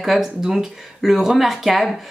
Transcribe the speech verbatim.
Jacobs, donc le remarquable.